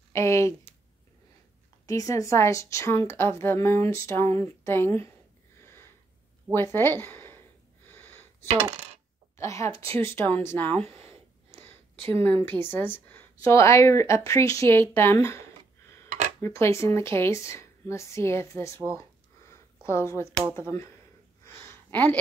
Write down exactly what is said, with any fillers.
a decent sized chunk of the moonstone thing with it. So I have two stones now, two moon pieces. So I appreciate them replacing the case. Let's see if this will close with both of them. And